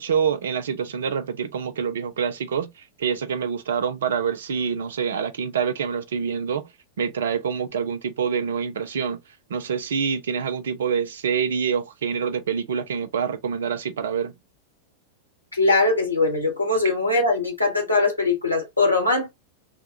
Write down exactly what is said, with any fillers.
mucho en la situación de repetir como que los viejos clásicos, que ya sé que me gustaron para ver si, no sé, a la quinta vez que me lo estoy viendo, me trae como que algún tipo de nueva impresión. No sé si tienes algún tipo de serie o género de películas que me puedas recomendar así para ver. Claro que sí, bueno, yo como soy mujer, a mí me encantan todas las películas o románticas